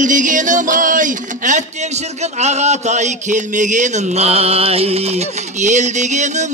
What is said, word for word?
дегенім ай, әттең шіркін ағатай келмегенін ай, ел дегенім